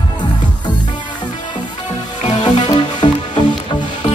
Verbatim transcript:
(no speech)